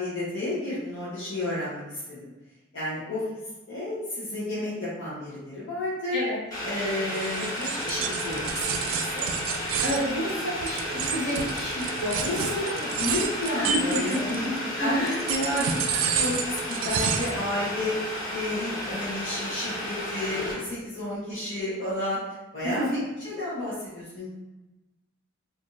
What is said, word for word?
detaya girdin, orada şeyi öğrenmek istedim. Yani, ofiste size yemek yapan birileri vardır, Evet. eee, ve tek kişilik bir ofisiniz. Eee, bunu sen hiç üç yüz elli kişilik bir ofis büyük yani öyle. Erkekler çok belki aile, eee, hani, şi şirketi sekiz on kişi falan bayağı büyük bütçeden bahsediyorsun.